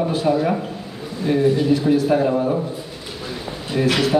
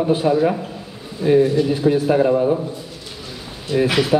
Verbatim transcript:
Cuando salga, eh, el disco ya está grabado, eh, se está